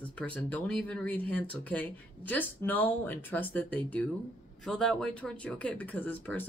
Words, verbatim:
this person. Don't even read hints, okay? Just know and trust that they do feel that way towards you, okay? Because this person